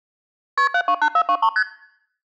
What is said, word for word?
(no speech)